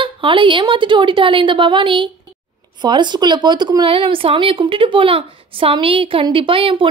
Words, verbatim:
ஆளை ஏமாத்திட்டு ஓடிட்டாளே இந்த பவானி. ஃபாரஸ்ட்டுக்குள்ளே போகிறதுக்கு முன்னாடி நம்ம சாமியை கும்பிட்டுட்டு போகலாம். சாமி கண்டிப்பாக என் பொண்ணு